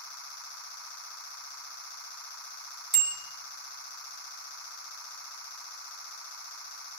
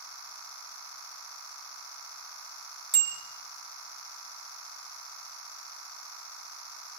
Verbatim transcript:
(no speech)